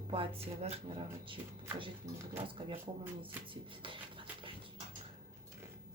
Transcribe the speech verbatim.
Окупація верхній рогачів. Покажіть мені, будь ласка, в якому місяці.